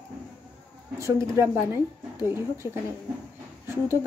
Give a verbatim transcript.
সঙ্গীত গ্রাম বানাই, তৈরি হোক। সেখানে শুধু তো